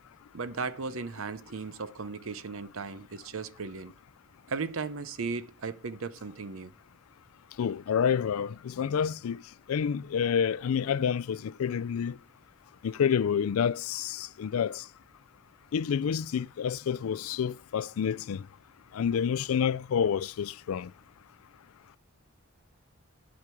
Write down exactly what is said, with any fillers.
But that was enhanced themes of communication and time is just brilliant. Every time I see it, I picked up something new. Oh, Arrival. It's fantastic. And uh, Amy Adams was incredibly incredible in that in that. Its linguistic aspect was so fascinating and the emotional core was so strong.